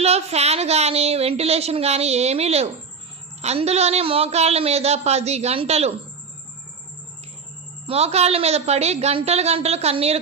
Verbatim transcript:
లో ఫ్యాన్ కానీ వెంటిలేషన్ కానీ ఏమీ లేవు. అందులోనే మోకాళ్ళ మీద పది గంటలు మోకాళ్ళ మీద పడి గంటలు గంటలు కన్నీరు